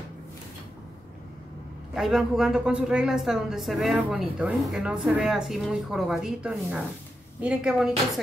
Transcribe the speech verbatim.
Ahí van jugando con su regla hasta donde se vea bonito, ¿eh? Que no se vea así muy jorobadito ni nada. Miren qué bonito se